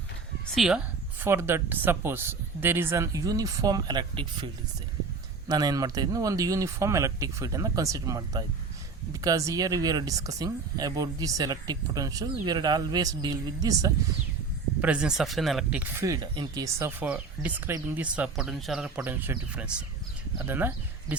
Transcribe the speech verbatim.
See here, for that suppose there is an uniform electric field is there. ನಾನು ಏನು ಮಾಡ್ತಾ ಇದ್ದೀನಿ, ಒಂದು ಯೂನಿಫಾರ್ಮ್ ಎಲೆಕ್ಟ್ರಿಕ್ ಫೀಲ್ಡನ್ನು ಕನ್ಸಿಡರ್ ಮಾಡ್ತಾ ಇದ್ದೀನಿ. Because year we are discussing about this electric potential, we are always deal with this presence of an electric field in case of uh, describing this uh, potential or potential difference. ಅದನ್ನು